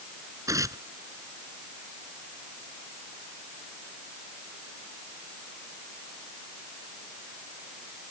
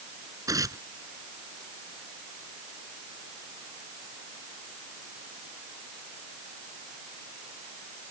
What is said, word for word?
(no speech)